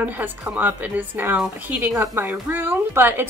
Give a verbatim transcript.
has come up and is now heating up my room, but it's